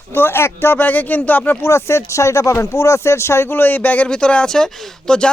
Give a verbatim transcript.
তো একটা ব্যাগে কিন্তু আপনার পুরো সেট শাড়িটা পাবেন, পুরো সেট শাড়িগুলো এই ব্যাগের ভিতরে আছে। তো